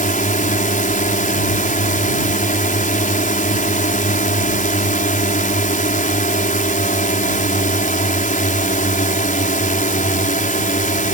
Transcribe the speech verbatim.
(no speech)